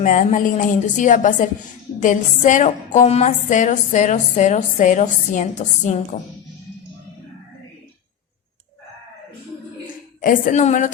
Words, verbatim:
enfermedades malignas inducidas va a ser del cero coma cero cero cero cero ciento cinco. Este número